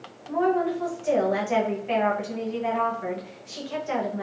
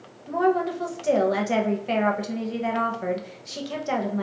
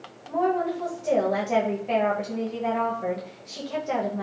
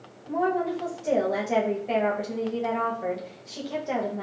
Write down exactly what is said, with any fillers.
More wonderful still, at every fair opportunity that offered, she kept out of my